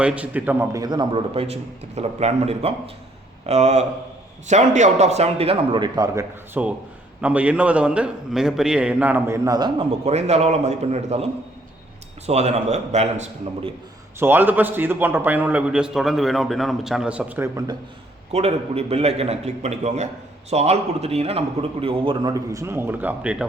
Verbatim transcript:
பயிற்சி திட்டம் அப்படிங்கிறது நம்மளோட பயிற்சி திட்டத்தில் பிளான் பண்ணியிருக்கோம். செவன்ட்டி அவுட் ஆஃப் செவன்ட்டி தான் நம்மளுடைய டார்கெட். ஸோ நம்ம எண்ணுவதை வந்து மிகப்பெரிய எண்ணாக நம்ம எண்ணாதான் நம்ம குறைந்த அளவில் மதிப்பெண் எடுத்தாலும் ஸோ அதை நம்ம பேலன்ஸ் பண்ண முடியும். So all the best. இது போன்ற பயனுள்ள வீடியோஸ் தொடர்ந்து வேணும் அப்படின்னா நம்ம சேனலை சப்ஸ்கிரைப் பண்ணிட்டு கூட இருக்கக்கூடிய பெல் ஐக்கனை கிளிக் பண்ணிக்கோங்க. ஸோ ஆல் கொடுத்துட்டிங்கன்னா நம்ம கொடுக்கக்கூடிய ஒவ்வொரு நோட்டிஃபிகேஷனும் உங்களுக்கு அப்டேட்டாக